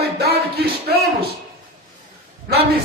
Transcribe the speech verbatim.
idade que estamos na missão.